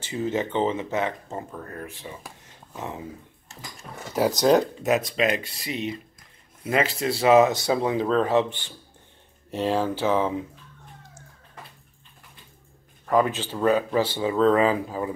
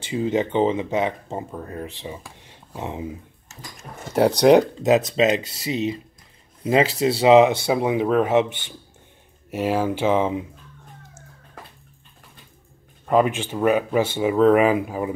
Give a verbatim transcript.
two that go in the back bumper here. So um, that's it. That's bag C. Next is uh, assembling the rear hubs, and um, probably just the rest of the rear end, I would